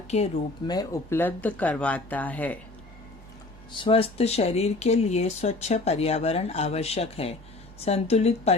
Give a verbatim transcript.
के रूप में उपलब्ध करवाता है। स्वस्थ शरीर के लिए स्वच्छ पर्यावरण आवश्यक है। संतुलित